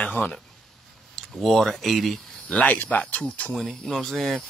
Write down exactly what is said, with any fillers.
hundred. Water, eighty. Lights about two twenty. You know what I'm saying?